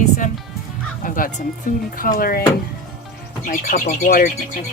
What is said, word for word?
I've got some food coloring, my cup of water to make my